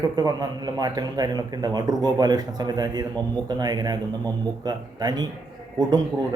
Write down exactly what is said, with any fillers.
ഒക്കെ നല്ല മാറ്റങ്ങളും കാര്യങ്ങളൊക്കെ ഉണ്ടാവും. അടൂർ ഗോപാലകൃഷ്ണൻ സംവിധാനം ചെയ്ത മമ്മൂക്ക നായകനാകുന്ന മമ്മൂക്ക തനി കൊടും ക്രൂര